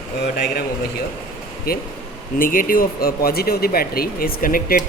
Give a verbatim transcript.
uh, diagram over here. Okay, negative of uh, positive of the battery is connected